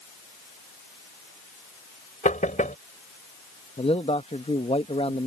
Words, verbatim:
The little doctor drew white around the